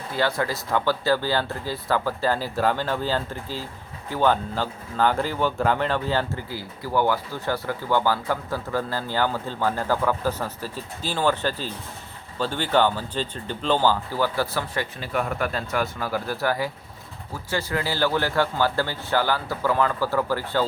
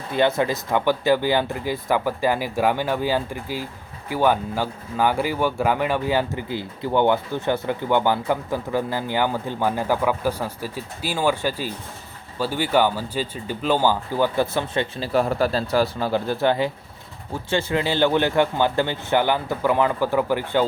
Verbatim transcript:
यासाठी स्थापत्य अभियांत्रिकी, स्थापत्य आणि ग्रामीण अभियांत्रिकी किंवा नग नागरी व ग्रामीण अभियांत्रिकी किंवा वास्तुशास्त्र किंवा बांधकाम तंत्रज्ञान यामधील मान्यताप्राप्त संस्थेची तीन वर्षाची पदविका म्हणजेच डिप्लोमा किंवा तत्सम शैक्षणिक अर्हता त्यांचा असणं गरजेचं आहे. उच्च श्रेणी लघुलेखक माध्यमिक शालांत प्रमाणपत्र परीक्षा